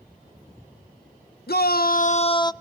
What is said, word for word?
Goal!